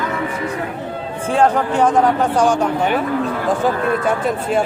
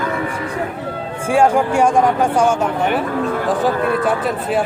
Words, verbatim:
ছিয়াষট্টি হাজার আপনার চাওয়া দাম, তাই না দর্শক? তিনি চাচ্ছেন ছিয়াষট্টি